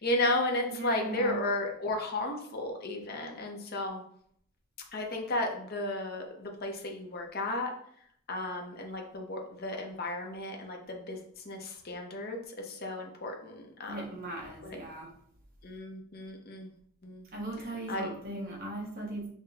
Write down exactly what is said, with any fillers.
you know, and it's like there Mhm. or or harmful even. And so I think that the the place that you work at, um, and like the wor the environment and like the business standards is so important. It Um, matters, when it yeah. Mhm, mhm, mhm. I will tell you I something. I studied